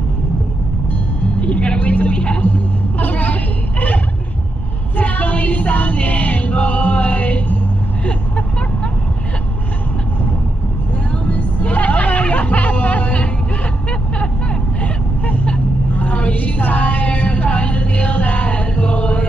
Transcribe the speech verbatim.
You gotta wait till we have. Alright. Tell me something, boy. Tell me something, boy. Are you tired of trying to feel that, boy?